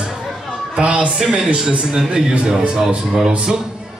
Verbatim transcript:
Kasım eniştesinden de yüz lira sağ olsun var olsun.